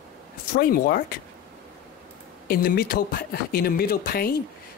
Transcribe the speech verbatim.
framework in the middle in the middle pane